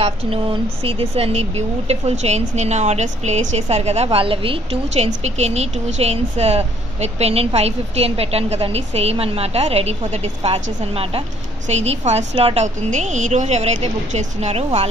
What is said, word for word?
afternoon. See this any beautiful chains nina orders place chesaru kada vallavi two chains pick any two chains uh, with pendant five fifty and pattern kadandi same anamata ready for the dispatches anamata. So idi first lot avutundi ee roju evaraithe book chestunnaro